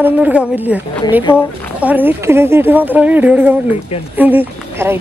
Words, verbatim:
എടുക്കാൻ പറ്റില്ല. ഇനിയിപ്പോ പറഞ്ഞ് മാത്രമേ വീഡിയോ എടുക്കാൻ പറ്റുള്ളൂ. എന്ത്